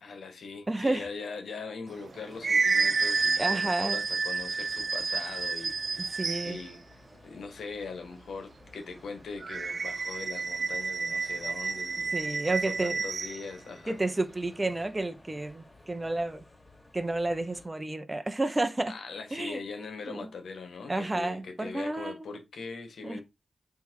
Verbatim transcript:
Ala, sí, sí, ya ya ya involucrar los sentimientos y a lo mejor Ajá. hasta conocer su pasado y Sí. y no sé, a lo mejor que te cuente que bajó de las montañas de no sé dónde y Sí, o que pasó te tantos días, que ajá. te suplique, ¿no? Que el que que no la que no la dejes morir. Ala, sí, allá en el mero Sí. matadero, ¿no? Que te Ajá, que por te vea como de: favor. "¿Por qué? Si me